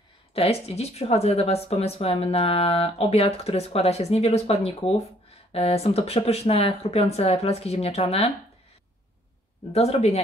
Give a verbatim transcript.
Cześć, dziś przychodzę do Was z pomysłem na obiad, który składa się z niewielu składników. Są to przepyszne, chrupiące placki ziemniaczane. Do zrobienia